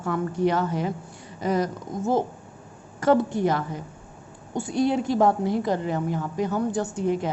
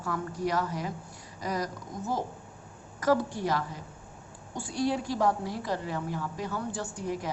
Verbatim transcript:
काम किया है वो कब किया है, उस ईयर की बात नहीं कर रहे हम यहाँ पे। हम जस्ट ये कह